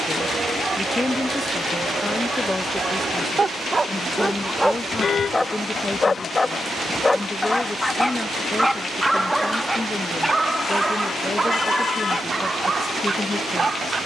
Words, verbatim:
We turned into seconds, trying to boast of this vision, and determined that all habits of indicating each other, and the war would soon after break out between France and England, gave him a further opportunity of executing his purpose.